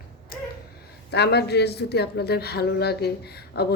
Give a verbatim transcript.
তা আমার ড্রেস যদি আপনাদের ভালো লাগে